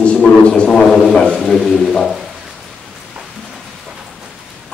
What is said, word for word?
진심으로 죄송하다는 말씀을 드립니다.